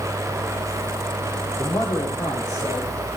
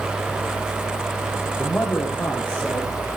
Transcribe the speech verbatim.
The mother of Hans said,